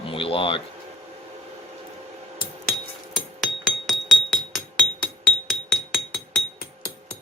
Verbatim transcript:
muy lag.